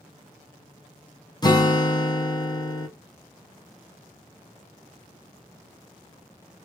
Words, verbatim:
(no speech)